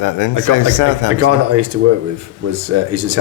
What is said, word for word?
that then. A guy, so a, a guy that I used to work with was uh, he's a